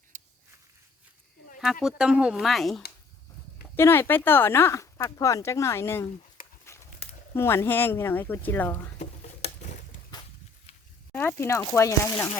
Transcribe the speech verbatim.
หาขุดตำห่มใหม่จะหน่อยไปต่อเนาะพักผ่อนจักหน่อยหนึ่งหม่วนแห้งพี่น้องไอ้คุดจิรอพี่น้องครัวอยู่นะพี่น้องให้